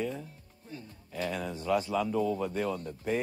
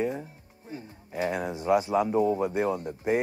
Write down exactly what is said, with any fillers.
here, mm. and there's Raslando over there on the bay.